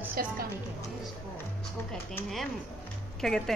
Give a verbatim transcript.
इसको इसको कहते हैं, क्या कहते हैं?